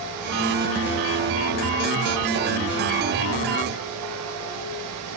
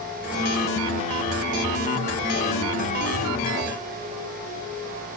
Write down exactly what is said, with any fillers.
(no speech)